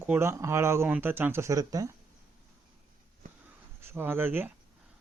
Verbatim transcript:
ಕೂಡ ಹಾಳಾಗುವಂಥ ಚಾನ್ಸಸ್ ಇರುತ್ತೆ. ಸೊ ಹಾಗಾಗಿ